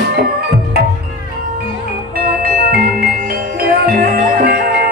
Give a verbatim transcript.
(no speech)